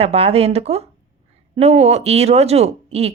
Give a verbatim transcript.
బాధ ఎందుకు? నువ్వు ఈరోజు ఈ